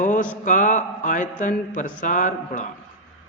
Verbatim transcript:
ठोस का आयतन प्रसार गुणांक।